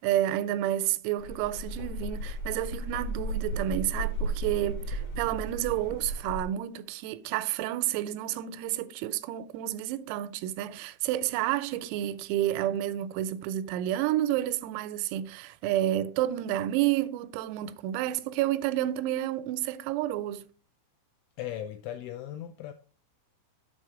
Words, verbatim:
É, ainda mais eu que gosto de vinho, mas eu fico na dúvida também, sabe? Porque pelo menos eu ouço falar muito que, que a França, eles não são muito receptivos com, com os visitantes, né? Você acha que, que é a mesma coisa para os italianos ou eles são mais assim, é, todo mundo é amigo, todo mundo conversa? Porque o italiano também é um, um ser caloroso. É, o italiano, para